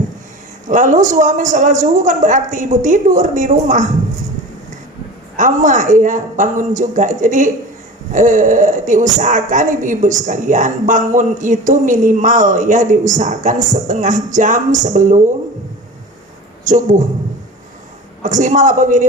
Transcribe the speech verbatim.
Lalu suami sholat zuhur kan berarti ibu tidur di rumah, ama ya bangun juga. Jadi eh, diusahakan ibu-ibu sekalian bangun itu minimal ya, diusahakan setengah jam sebelum subuh, maksimal apa minimal